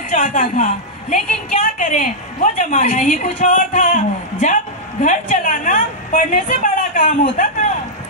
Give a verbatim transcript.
चाहता था, लेकिन क्या करें, वो जमाना ही कुछ और था जब घर चलाना पढ़ने से बड़ा काम होता था।